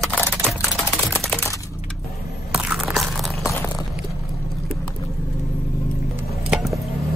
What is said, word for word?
(no speech)